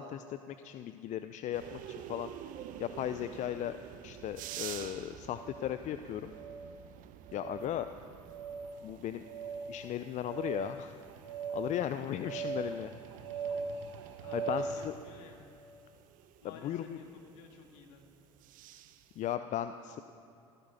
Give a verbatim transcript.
test etmek için bilgilerimi şey yapmak için falan yapay zeka ile işte e, sahte terapi yapıyorum. Ya aga bu benim işim elimden alır ya. Alır yani bu benim işimden elimden. Hayır ben size... Ya buyurun. Ya ben